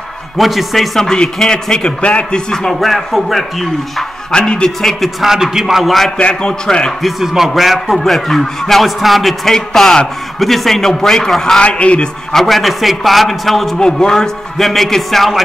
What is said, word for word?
Once you say something, you can't take it back. This is my rap for refuge. I need to take the time to get my life back on track. This is my rap for refuge. Now it's time to take five. But this ain't no break or hiatus. I'd rather say five intelligible words than make it sound like